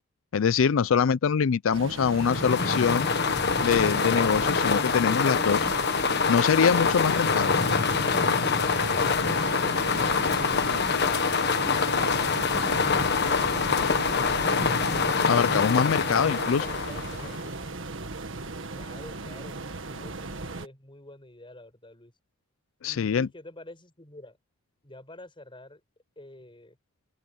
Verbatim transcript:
Es decir, no solamente nos limitamos a una sola opción de, de negocio, sino que tenemos las dos. ¿No sería mucho más rentable? Abarcamos más mercado incluso. Claro, claro, yo siento que sí es muy buena idea, la verdad, Luis. Sí, ¿Y en- qué te parece si, mira, ya para cerrar, eh,